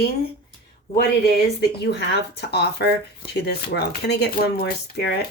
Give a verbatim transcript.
what it is that you have to offer to this world. Can I get one more, Spirit?